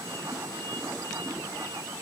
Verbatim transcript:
(no speech)